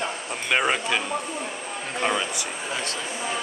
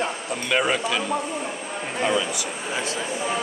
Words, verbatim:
American currency. I see.